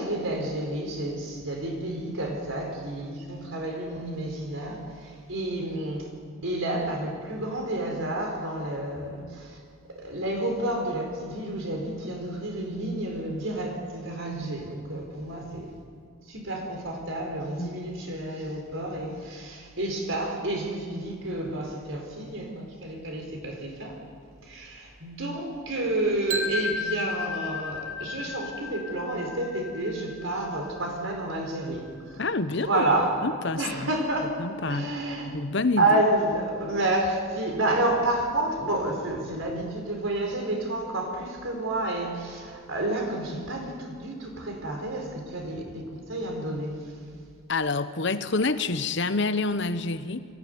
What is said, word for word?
Et l'Algérie, il y a des pays comme ça qui font travailler mon imaginaire. Et, et là, par le plus grand des hasards, dans le, l'aéroport de la petite ville où j'habite vient d'ouvrir une ligne directe vers Alger. Donc pour moi, c'est super confortable. En dix minutes, je suis à l'aéroport et, et je pars. Et je me suis dit que ben, c'était un signe, qu'il ne fallait pas laisser passer ça. Donc, euh, eh bien, je change tous mes plans et cet été, je pars trois semaines en Algérie. Ah, bien. Voilà. Sympa, ça. Sympa. Une bonne idée. Alors, merci. Ben, alors, par contre, bon, c'est l'habitude de voyager, mais toi encore plus que moi. Et euh, là, comme je n'ai pas du tout, du tout préparé, est-ce que tu as des, des conseils à me donner? Alors, pour être honnête, je suis jamais allée en Algérie.